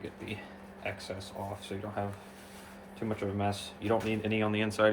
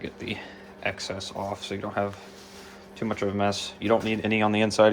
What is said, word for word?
Get the excess off so you don't have too much of a mess. You don't need any on the inside.